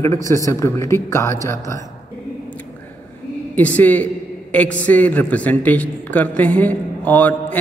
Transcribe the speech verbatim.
Magnetic susceptibility कहा जाता है। इसे एक्स से रिप्रेजेंटेट करते हैं और